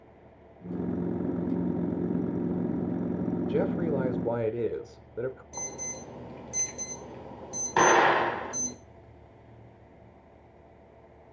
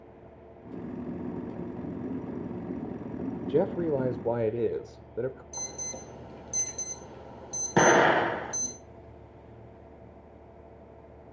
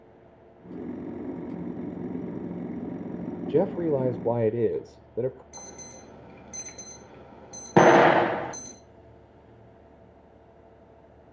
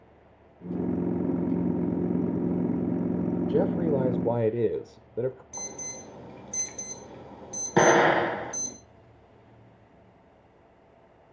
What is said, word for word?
Jeff realized why it is that if